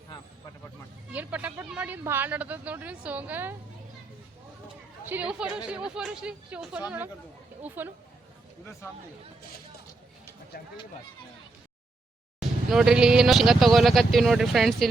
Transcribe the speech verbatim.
ಪಟಪಟ್ ಮಾಡಿ ಏನು ಪಟಪಟ್ ಮಾಡಿ ಭಾಳ ನಡ್ದದ ನೋಡ್ರಿ ಸೋಂಗ ಶ್ರೀ ಉಫರು ಶ್ರೀ ಉಫರು ಶ್ರೀ ಶ್ರೀ ಉಫರು ನೋಡ ಉಫರು ನೋಡ್ರಿ ಇಲ್ಲಿ ಏನೋ ಶೇಂಗಾ ತಗೋಲಕತ್ತೀವಿ ನೋಡ್ರಿ ಫ್ರೆಂಡ್ಸ್.